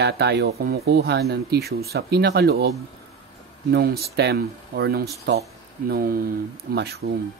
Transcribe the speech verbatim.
Kaya tayo kumukuha ng tissue sa pinakaloob nung stem or nung stalk nung mushroom.